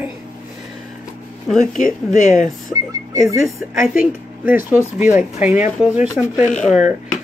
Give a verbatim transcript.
Look at this. Is this, I think they're supposed to be like pineapples or something, or